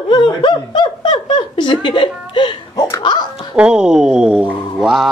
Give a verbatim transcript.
Oh, wow.